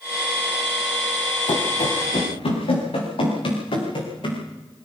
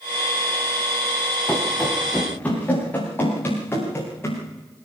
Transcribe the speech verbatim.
(no speech)